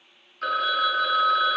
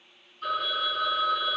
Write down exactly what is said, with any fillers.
(no speech)